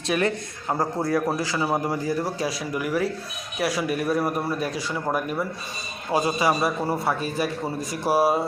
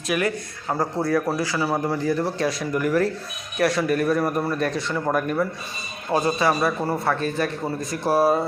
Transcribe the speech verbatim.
চাইলে আমরা কুরিয়ার কন্ডিশনের মাধ্যমে দিয়ে দেবো, cash on delivery cash on ডেলিভারির মাধ্যমে দেখে শুনে প্রোডাক্ট নেবেন। অযথা আমরা কোনো ফাঁকি জাকি কোনো কিছু